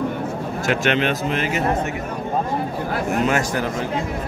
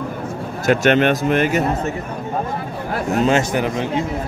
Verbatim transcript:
Cercamiasmı ya gel. Maçlara bırakayım.